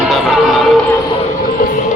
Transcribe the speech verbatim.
పెడుతున్నారు.